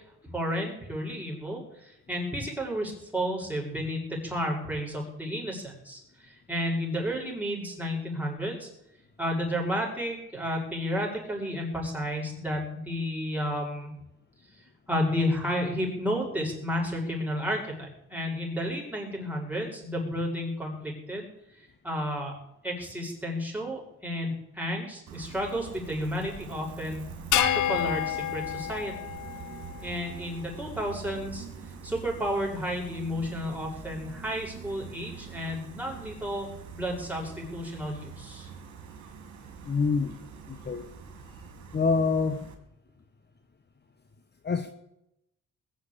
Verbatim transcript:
foreign, purely evil, and physically repulsive beneath the charm praise of the innocence. And in the early mid nineteen hundreds, uh, the dramatic uh, theoretically emphasized that the um, uh, the hy- hypnotist master criminal archetype. And in the late nineteen hundreds, the brooding conflicted uh, existential and angst struggles with the humanity often part of a large secret society. And in the two thousands, superpowered, highly emotional, often high school age, and non lethal blood substitutional use. Mm, okay. So, as